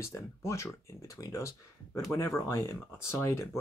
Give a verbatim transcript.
then water in between those. But whenever I am outside and